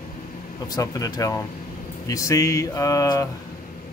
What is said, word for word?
of something to tell them. You see, uh,